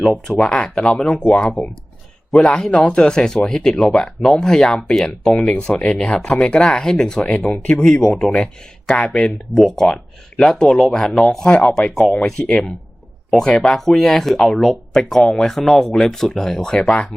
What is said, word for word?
ลบถูกป่ะอ่ะแต่เราไม่ต้องกลัวครับผมเวลาที่น้องเจอเศษส่วนที่ติดลบอ่ะน้องพยายามเปลี่ยนตรงหนึ่งส่วน n เนี่ยครับทำไงก็ได้ให้หนึ่งส่วน n ตรงที่พี่วงตรงนี้กลายเป็นบวกก่อนแล้วตัวลบอ่ะน้องค่อยเอาไปกองไว้ที่ m โอเคป่ะพูดง่ายๆคือเอาลบไปกองไว้ข้างนอกวงเล็บสุดเลยโอเคป่ะ